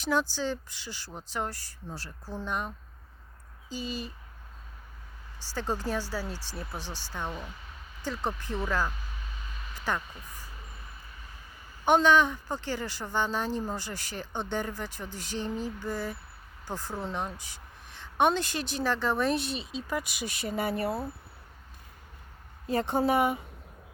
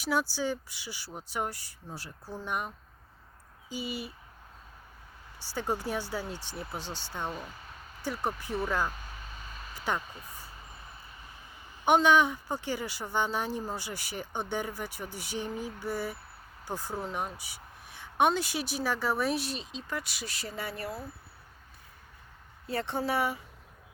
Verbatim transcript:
W nocy przyszło coś, może kuna, i z tego gniazda nic nie pozostało, tylko pióra ptaków. Ona, pokiereszowana, nie może się oderwać od ziemi, by pofrunąć. On siedzi na gałęzi i patrzy się na nią, jak ona